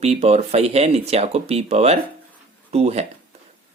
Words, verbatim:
p power five है, नीचे आपको p पावर टू है।